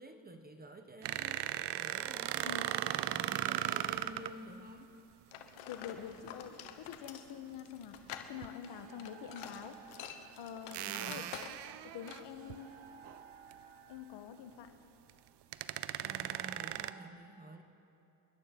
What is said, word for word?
clip rồi chị gửi cho em. Được, được, được chị ơi. Thế thì em xin nha, xong à, khi nào em vào trong đấy thì em báo. Ờ, từ lúc em em có điện thoại